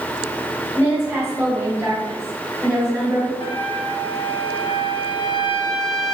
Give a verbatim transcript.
Minutes passed slowly in darkness, and there was a number of